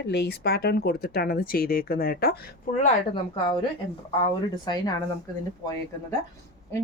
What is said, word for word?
Lace pattern കൊടുത്തിട്ടാണ് അത് ചെയ്തേക്കുന്നത് കേട്ടോ. ഫുള്ളായിട്ട് നമുക്ക് ആ ഒരു ആ ഒരു ഡിസൈനാണ് നമുക്ക് ഇതിൻ്റെ പോയേക്കുന്നത്.